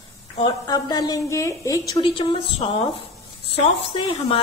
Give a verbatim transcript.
और अब डालेंगे एक छोटी चम्मच सौंफ। सौंफ से हमारा